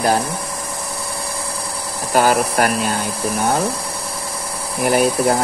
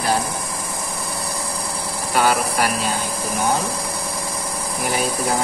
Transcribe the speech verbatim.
dan atau arusannya itu nol, nilai tegangan